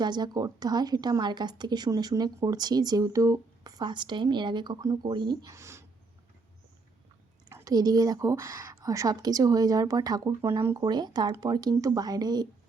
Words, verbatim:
যা যা করতে হয় সেটা মার কাছ থেকে শুনে শুনে করছি, যেহেতু ফার্স্ট টাইম, এর আগে কখনো করিনি। তো এদিকে দেখো সব কিছু হয়ে যাওয়ার পর ঠাকুর প্রণাম করে তারপর কিন্তু বাইরে